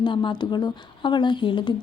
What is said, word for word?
ಮಾತುಗಳು ಅವಳ ಹೇಳದಿದ್ದ